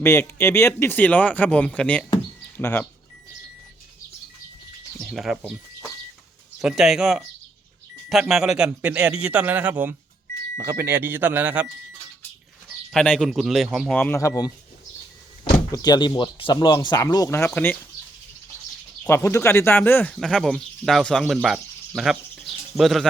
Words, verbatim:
เบรก เอ บี เอส ดิสสี่ล้อครับผมคันนี้นะครับนี่นะครับผมสนใจก็ทักมาก็เลยกันเป็นแอร์ดิจิตอลแล้วนะครับผมนะครับเป็นแอร์ดิจิตอลแล้วนะครับภายในกุ่นๆเลยหอมๆนะครับผมกุญแจรีโมทสำรองสามลูกนะครับคันนี้ขอบคุณทุกการติดตามด้วยนะครับผมดาวสองหมื่นบาทนะครับเบอร์โทรศัพท์